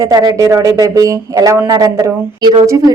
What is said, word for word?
Sitareddy rowdy baby ఎలా ఉన్నారు అందరూ? ఈ రోజు